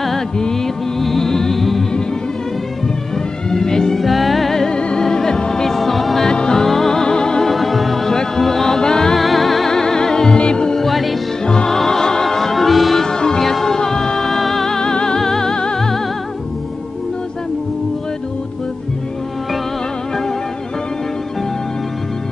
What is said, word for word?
guéri, mais seul et sans printemps, je cours en vain les bois, les champs. Dis, souviens-toi nos amours d'autrefois.